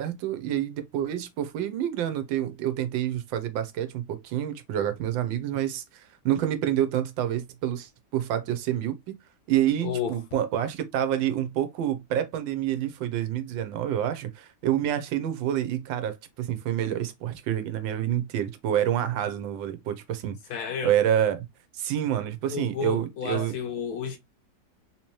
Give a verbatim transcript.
certo? E aí depois, tipo, eu fui migrando. Eu, te- eu tentei fazer basquete um pouquinho, tipo, jogar com meus amigos, mas nunca me prendeu tanto, talvez, pelo, por fato de eu ser míope. E aí, tipo, Ô, quan- eu acho que tava ali um pouco pré-pandemia ali, foi dois mil e dezenove, eu acho. Eu me achei no vôlei e, cara, tipo assim, foi o melhor esporte que eu joguei na minha vida inteira. Tipo, eu era um arraso no vôlei. Pô, tipo assim, eu sério? era. Sim, mano, tipo assim, O, eu, o, o, eu assim, o,